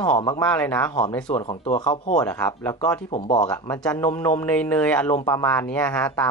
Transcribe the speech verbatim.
หอมมากๆเลยนะหอมในส่วนของตัวข้าวโพดอะครับแล้วก็ที่ผมบอกอะมันจะนมนมเนยเนยอารมณ์ประมาณนี้ฮะตาม